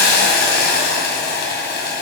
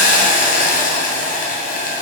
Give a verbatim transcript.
(no speech)